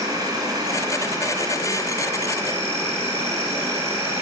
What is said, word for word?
(no speech)